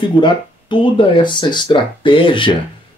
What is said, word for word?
configurar toda essa estratégia